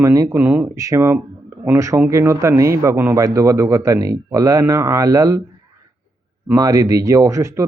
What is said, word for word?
মানে কোনো সীমা কোনো সংকীর্ণতা নেই বা কোনো বাধ্যবাধকতা নেই। ওয়ালা না আলাল মারিদি, যে অসুস্থ